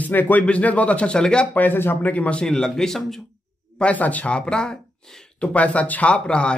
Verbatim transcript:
इसमें कोई बिजनेस बहुत अच्छा चल गया, पैसे छापने की मशीन लग गई, समझो पैसा छाप रहा है, तो पैसा छाप रहा है